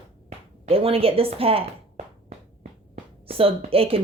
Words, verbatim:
They want to get this pad so they can